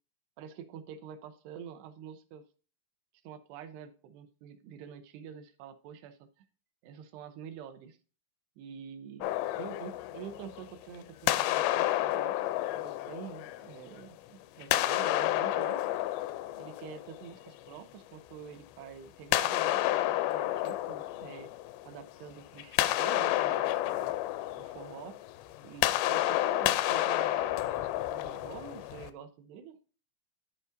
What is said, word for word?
Parece que com o tempo vai passando, as músicas que são atuais, né, vão vir- virando antigas, e você fala, poxa, essa, essas são as melhores. E eu não, eu não, eu não sou que eu tenho uma preferência por música tão é, brasileira, né? O Índio, ele tem tanto músicas próprias quanto ele faz regravações de outros artistas, é, adaptando músicas dele, como o forró. E você tem alguma música que você gosta dele?